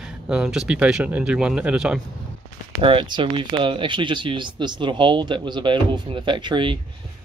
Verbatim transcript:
Uh, just be patient and do one at a time. Alright, so we've uh, actually just used this little hole that was available from the factory